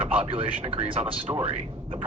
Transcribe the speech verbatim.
The population agrees on a story. The